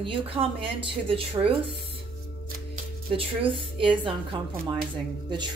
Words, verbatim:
You come into the truth. The truth is uncompromising. The truth